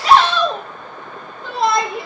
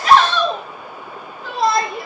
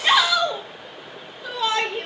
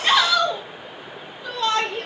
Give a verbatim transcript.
No! Who are you?